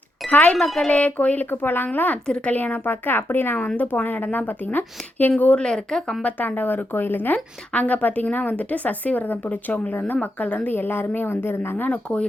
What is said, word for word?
Hi மக்களே, கோயிலுக்கு போகலாங்களா? திருக்கல்யாணம் பார்க்க. அப்படி நான் வந்து போன இடம் தான் பார்த்திங்கன்னா எங்கள் ஊரில் இருக்க கம்பத்தாண்டவர் கோயிலுங்க. அங்கே பார்த்திங்கன்னா வந்துட்டு சசி விரதம் பிடிச்சவங்கலேருந்து மக்கள் வந்து எல்லாருமே வந்து இருந்தாங்க. ஆனால் கோயில்